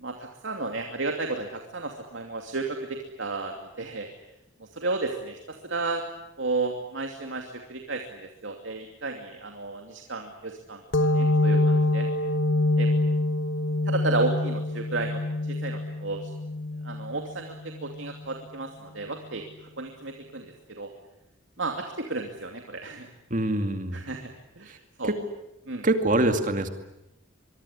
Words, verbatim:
まあ、たくさんのね、ありがたいことにたくさんのさつまいもが収穫できたので、もうそれをですね、ひたすらこう、毎週毎週繰り返すんですよ。で、いっかいにあの、にじかん、よじかんとかね、そういう感じで。で、ただただ大きいの、中くらいの、小さいのってこう、しあの、大きさによってこう金額変わってきますので、分けて箱に詰めていくんですけど、まあ、飽きてくるんですよね、これ。うーん。けそう。うん。結構あれですかね、